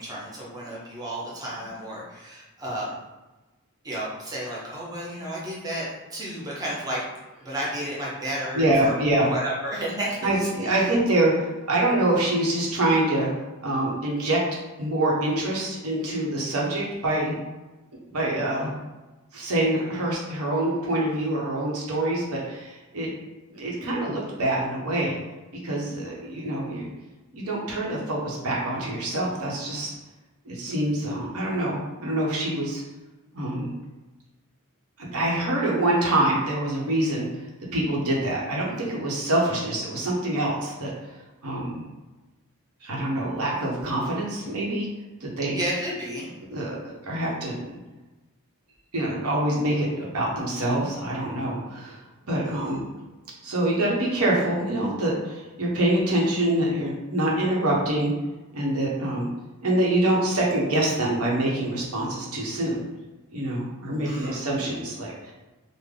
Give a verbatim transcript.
trying to one up you all the time or, um, you know, say like, "Oh, well, you know, I did that too," but kind of like, "But I did it, like, better," Yeah, or yeah. whatever, and that I keeps th I think they're I don't know if she was just trying to, um, inject more interest into the subject by by, uh, saying her s her own point of view or her own stories, but it it kinda looked bad in a way because, uh, you know, you you don't turn the focus back onto yourself. That's just it seems, uh I don't know. I don't know if she was, um I I heard at one time there was a reason that people did that. I don't think it was selfishness, it was something else that, um, I don't know, lack of confidence maybe that they, Yeah, it could be. uh, or have to, you know, always make it about themselves. I don't know. But, um, so you gotta be careful, you know, that you're paying attention, that you're not interrupting, and that, um, and that you don't second guess them by making responses too soon, you know, or making Mm. assumptions like